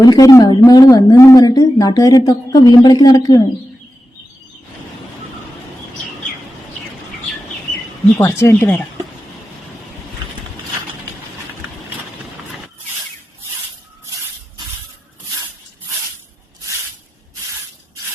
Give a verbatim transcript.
ജോലിക്കാരി മരുമകൾ വന്നെന്ന് പറഞ്ഞിട്ട് നാട്ടുകാരത്തൊക്കെ വീമ്പളക്കി നടക്കുകയാണ്. ഇനി കുറച്ച് കഴിഞ്ഞിട്ട് വരാം.